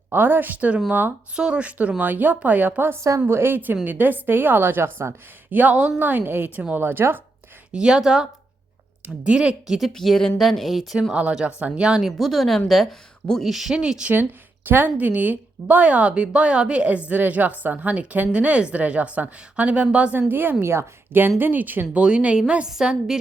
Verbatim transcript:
araştırma, soruşturma yapa yapa sen bu eğitimli desteği alacaksan. Ya online eğitim olacak ya da direkt gidip yerinden eğitim alacaksan. Yani bu dönemde bu işin için kendini bayağı bir bayağı bir ezdireceksen, hani kendine ezdireceksen. Hani ben bazen diyeyim ya, kendin için boyun eğmezsen bir